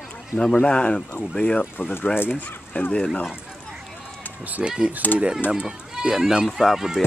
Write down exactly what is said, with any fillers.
Number nine will be up for the Dragons, and then uh, let's see, I can't see that number. Yeah, number five will be